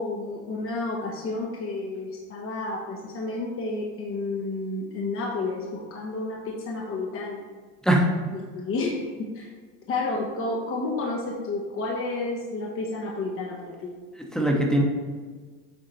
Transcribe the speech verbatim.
U una ocasión que estaba precisamente en en Nápoles buscando una pizza napolitana y claro, ¿có cómo conoces tú cuál es la pizza napolitana para ti? Esta es la que tiene